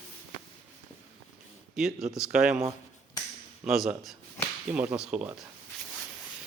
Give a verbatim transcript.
І затискаємо назад. І можна сховати.